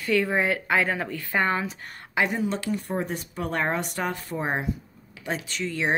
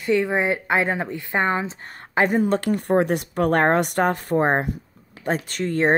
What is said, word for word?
favorite item that we found. I've been looking for this Bolero stuff for like two years.